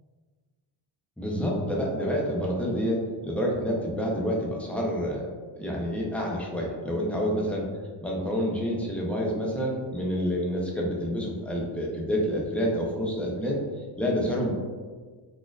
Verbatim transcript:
بالضبط، لأ دي بقت البناطيل ديّة لدرجة إنها بتتباع دلوقتي بأسعار يعني إيه، أعلى شوية، لو أنت عاوز مثلًا بنطلون جينز levi's مثلًا من اللي الناس كانت بتلبسه في ال في في بداية الألفينات أو في نُص الألفينات، لأ ده سعره